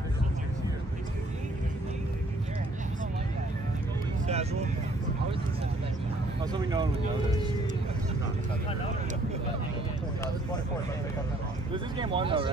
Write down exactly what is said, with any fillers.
Casual. How's something no one would notice? This is game one though, right?